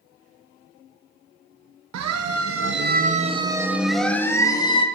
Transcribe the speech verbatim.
(no speech)